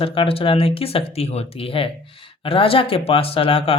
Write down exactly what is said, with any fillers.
सरकार चलाने की शक्ति होती है। राजा के पास सलाहकार